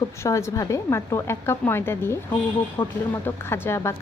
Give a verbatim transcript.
খুব সহজভাবে মাত্র এক কাপ ময়দা দিয়ে হুবহু হোটেলের মতো খাজা বা